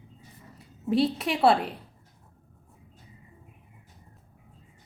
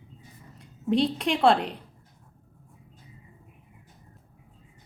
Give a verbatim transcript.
ভিক্ষে করে।